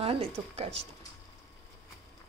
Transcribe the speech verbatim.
le toccaci.